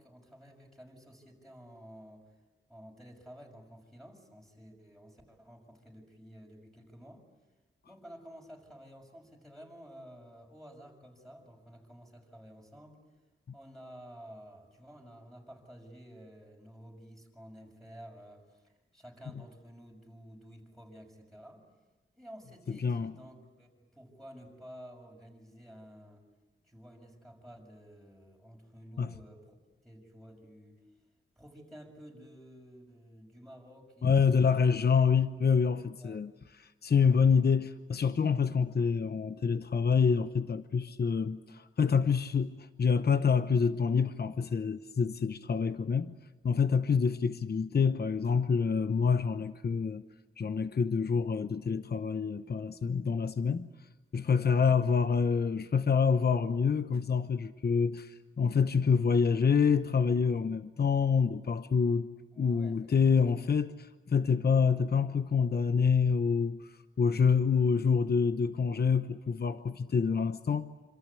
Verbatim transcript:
On travaille avec la même société en, en télétravail, donc en freelance. On s'est, on s'est rencontrés depuis, euh, depuis quelques mois. Donc on a commencé à travailler ensemble. C'était vraiment euh, au hasard comme ça. Donc on a commencé à travailler ensemble. On a, tu vois, on a, on a partagé euh, nos hobbies, ce qu'on aime faire, euh, chacun d'entre nous d'où, d'où il provient, et cetera. Et on C'est s'était dit, bien. donc, euh, pourquoi ne pas organiser un, tu vois, une escapade euh, entre nous, Ouais, euh, profiter, tu vois, du, profiter un peu de, du Maroc ouais, de la et région, oui. Oui, oui, en fait, c'est ouais, c'est une bonne idée. Surtout, en fait, quand tu es en télétravail, en fait, t'as plus, euh, en fait, t'as plus, je dirais pas, t'as plus de temps libre, car en fait, c'est c'est- c'est du travail quand même. Mais en fait, t'as plus de flexibilité. Par exemple, euh, moi, j'en ai que, euh, j'en ai que deux jours euh, de télétravail euh, par la se- dans la semaine. Je préférais avoir, euh, je préférais avoir mieux, comme ça, en fait, je peux, en fait, tu peux voyager, travailler en même temps, de partout où ouais, t'es, en fait. En fait, t'es pas, t'es pas un peu condamné au, au jeu, au jour de, de congé pour pouvoir profiter de l'instant.